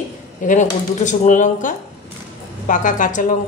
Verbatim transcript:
এখানে দুটো শুকনো লঙ্কা, পাকা কাঁচা লঙ্কা,